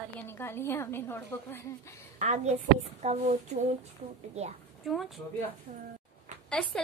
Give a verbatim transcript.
और ये निकाली है हमने नोटबुक पर। आगे से इसका वो चोंच टूट गया। चोंच?